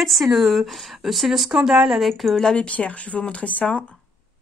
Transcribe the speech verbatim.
fait, c'est le, c'est le scandale avec euh, l'abbé Pierre. Je vais vous montrer ça.